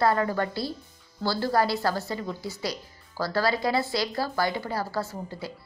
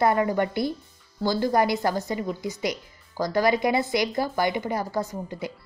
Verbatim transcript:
నష్టాలను బట్టి ముందుగానే సమస్యను గుర్తిస్తే కొంతవరకైనా సేఫ్గా బయటపడే అవకాశం ఉంటుంది.